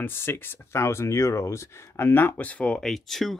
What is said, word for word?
six thousand euros, and that was for a two